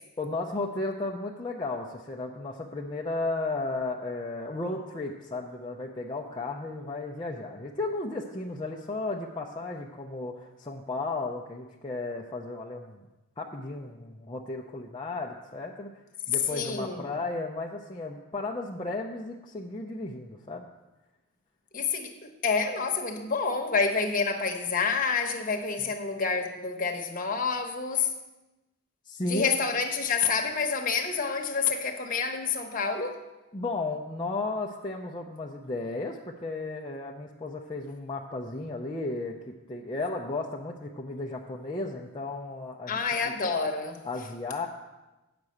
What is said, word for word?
O nosso roteiro tá muito legal. Isso será a nossa primeira é, road trip, sabe? Vai pegar o carro e vai viajar. A gente tem alguns destinos ali só de passagem, como São Paulo, que a gente quer fazer ali um, rapidinho um roteiro culinário, etcétera. Depois uma Sim. praia, mas assim, é paradas breves e seguir dirigindo, sabe? E segui- é, nossa, muito bom. Vai, vai vendo a paisagem, vai conhecendo lugar, lugares novos. De Sim. restaurante já sabe mais ou menos aonde você quer comer ali em São Paulo? Bom, nós temos algumas ideias, porque eh, a minha esposa fez um mapazinho ali, eh, que tem, ela gosta muito de comida japonesa, então a gente Ai, adoro. asiática.